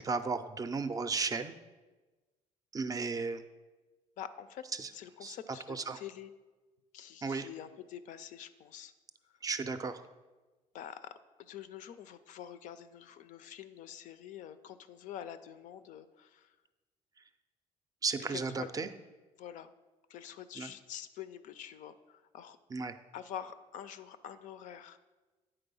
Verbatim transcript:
Il va avoir de nombreuses chaînes, mais Bah, en fait, c'est c'est le c'est pas concept trop de ça. télé qui Oui, qui est un peu dépassé, je pense. je suis d'accord. Bah, de nos jours, on va pouvoir regarder nos f nos films, nos séries, heu, quand on veut, à la demande, heu, C'est et plus qu'elles soient adapté? voilà, qu'elles soient Ouais. juste disponibles, tu vois? Alors, Ouais. avoir un jour un horaire